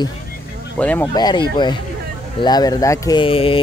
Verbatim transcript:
podemos ver y pues la verdad que